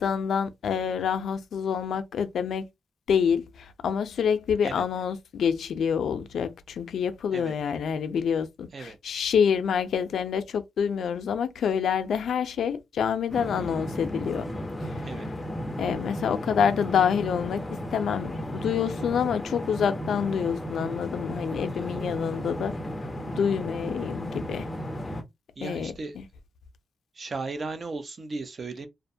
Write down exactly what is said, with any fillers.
yaptığından e, rahatsız olmak demek değil. Ama sürekli bir Evet. anons geçiliyor olacak. Çünkü yapılıyor Evet. yani hani biliyorsun. Evet. Şehir merkezlerinde çok duymuyoruz ama köylerde her şey camiden anons ediliyor. Evet. E, mesela o kadar da dahil olmak istemem. Duyuyorsun ama çok uzaktan duyuyorsun, anladın mı? Hani evimin yanında da duymayayım gibi. Ya E, işte şairane olsun diye söyle